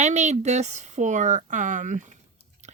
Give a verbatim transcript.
I made this for um,